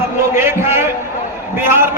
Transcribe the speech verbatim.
सब लोग एक है। बिहार में